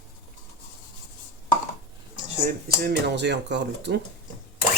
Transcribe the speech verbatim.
Je vais, je vais mélanger encore le tout.